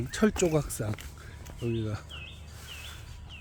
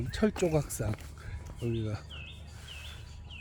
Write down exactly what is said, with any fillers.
철조각상 여기가